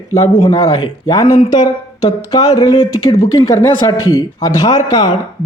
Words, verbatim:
लागू होणार आहे. यानंतर तत्काळ रेल्वे तिकीट बुकिंग करण्यासाठी आधार कार्ड